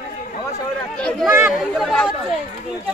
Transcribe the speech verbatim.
আমার শহরে একটা